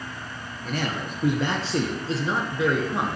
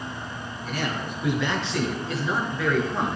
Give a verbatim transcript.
and whose backseat is not very plump,